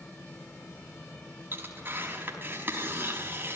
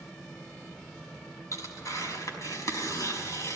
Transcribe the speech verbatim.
(no speech)